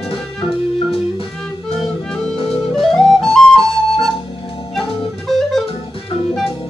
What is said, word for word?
(no speech)